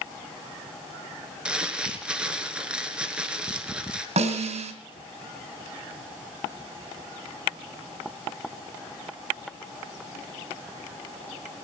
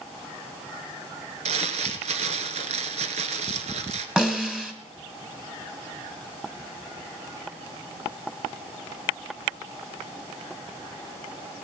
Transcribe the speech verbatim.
(no speech)